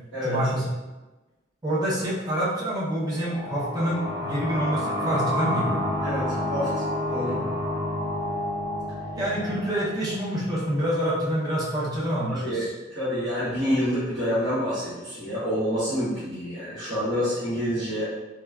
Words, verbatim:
Evet. Maalesef. Orada sep Arapça ama bu bizim haftanın geri gün olması Farsçadan geliyor. Evet, haft. Doğru. Yani kültürel etkileşim olmuş dostum. Biraz Arapçadan, biraz Farsçadan almışız. Tabii, tabii yani bin yıllık bir dönemden bahsediyorsun ya. Olmaması mümkün değil yani. Şu an biraz İngilizce,